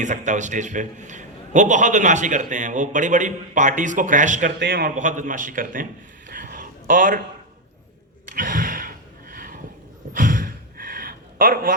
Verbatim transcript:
सकता हो स्टेज पे। वो बहुत बदमाशी करते हैं, वो बड़ी बड़ी पार्टीज को क्रैश करते हैं और बहुत बदमाशी करते हैं। और और